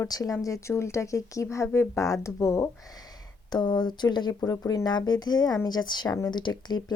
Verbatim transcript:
করছিলাম যে চুলটাকে কিভাবে বাঁধবো। তো চুলটাকে পুরোপুরি না বেঁধে আমি জাস্ট সামনে দুটো ক্লিপ